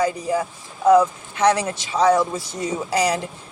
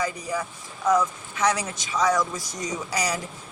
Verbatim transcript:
idea of having a child with you and